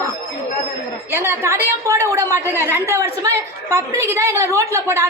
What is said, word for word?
எங்களை தடையும் போட விட மாட்டேங்க. ரெண்டரை வருஷமா பப்ளிக் தான் எங்களை ரோட்ல போட